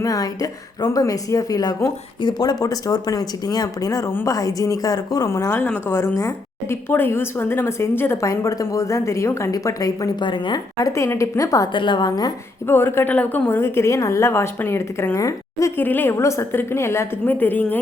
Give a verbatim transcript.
ஆகிட்டு ரொம்ப மெஸ்ஸியாக ஃபீல் ஆகும். இது போல் போட்டு ஸ்டோர் பண்ணி வச்சுட்டிங்க அப்படின்னா ரொம்ப ஹைஜீனிக்காக இருக்கும், ரொம்ப நாள் நமக்கு வருங்க. டிப்போட யூஸ் வந்து நம்ம செஞ்சு அதை பயன்படுத்தும் போது தான் தெரியும். கண்டிப்பாக ட்ரை பண்ணி பாருங்கள். அடுத்து என்ன டிப்னு பார்த்துடலாம் வாங்க. இப்போ ஒரு கட்டளவுக்கு முருங்கைக்கீரையை நல்லா வாஷ் பண்ணி எடுத்துக்கிறேங்க. முருங்கைக்கீரையில் எவ்வளோ சத்து இருக்குன்னு எல்லாத்துக்குமே தெரியுங்க.